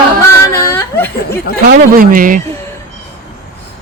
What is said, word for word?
Probably me.